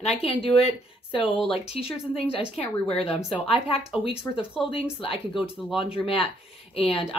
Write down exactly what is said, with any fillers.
and I can't do it. So like t-shirts and things, I just can't rewear them. So I packed a week's worth of clothing so that I could go to the laundromat and